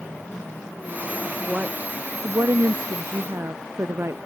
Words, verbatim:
What what an instinct you have for the right